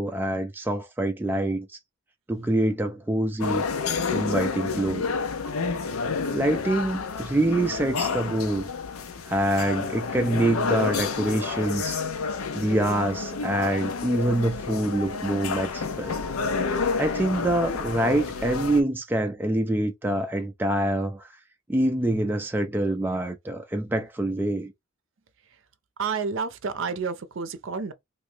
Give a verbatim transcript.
and soft white lights to create a cozy, inviting glow. Lighting really sets the mood and it can make the decorations, diyas, and even the food look more magical. I think the right ambience can elevate the entire evening in a subtle but uh, impactful way. I love the idea of a cozy corner.